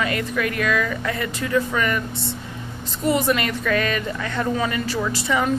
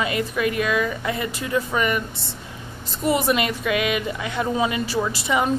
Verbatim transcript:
My eighth grade year, I had two different schools in eighth grade. I had one in Georgetown,